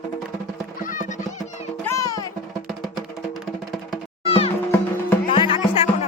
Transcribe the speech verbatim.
দাঁড়া কাটিস না এখনো